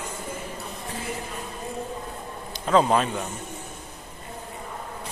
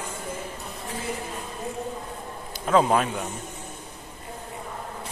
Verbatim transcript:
I don't mind them.